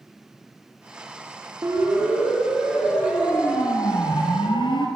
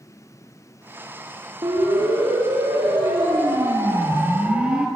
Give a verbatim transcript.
(no speech)